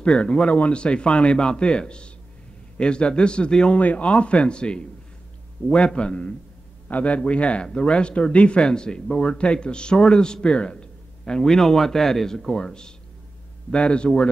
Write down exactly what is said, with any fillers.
Spirit. And what I want to say finally about this is that this is the only offensive weapon uh, that we have. The rest are defensive. But we're to take the sword of the Spirit, and we know what that is, of course. That is the Word of